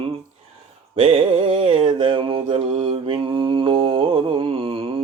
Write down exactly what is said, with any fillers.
வேத முதல் விண்ணோரும்